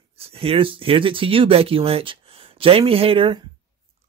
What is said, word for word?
Here's here's it to you, Becky Lynch. Jamie Hayter